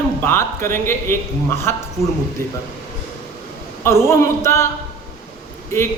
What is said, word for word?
हम बात करेंगे एक महत्वपूर्ण मुद्दे पर, और वह मुद्दा एक